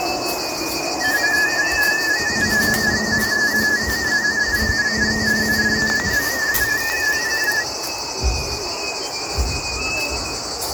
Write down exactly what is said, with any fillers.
(no speech)